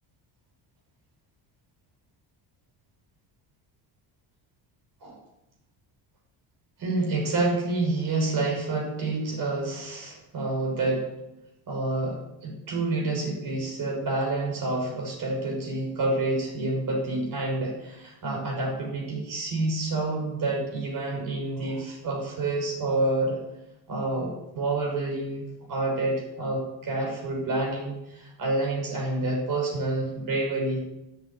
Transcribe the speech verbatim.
Mm, exactly, yes, life uh, teach us uh, that uh, true leadership is a balance of uh, strategy, courage, empathy, and uh, adaptability. She showed that even in the f- uh, face or uh, overwhelming audit, uh, careful planning, alliance, and uh, personal bravery